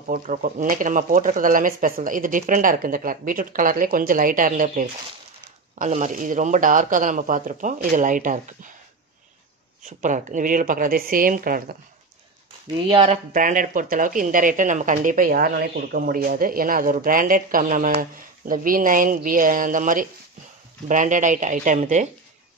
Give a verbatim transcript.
போட்டிருக்கோம். இன்றைக்கி நம்ம போட்டிருக்கிறது எல்லாமே ஸ்பெஷல் தான். இது டிஃப்ரெண்ட்டாக இருக்குது. இந்த கலர் பீட்ரூட் கலர்லேயே கொஞ்சம் லைட்டாக இருந்தால் எப்படி இருக்கும் அந்த மாதிரி. இது ரொம்ப டார்க்காக தான் நம்ம பார்த்துருப்போம். இது லைட்டாக இருக்குது, சூப்பராக இருக்குது. இந்த வீடியோவில் பார்க்குற அதே சேம் கலர் தான். விஆர்எஃப் பிராண்டட் பொறுத்தளவுக்கு இந்த ரேட்டை நம்ம கண்டிப்பாக யாருனாலையும் கொடுக்க முடியாது. ஏன்னா அது ஒரு பிராண்டட் கம் நம்ம இந்த வி நைன் வி அந்த மாதிரி பிராண்டட் ஐட்ட ஐட்டம் இது.